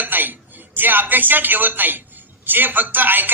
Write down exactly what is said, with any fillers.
नाही, जे अपेक्षा ठेवत नाही, जे फक्त ऐका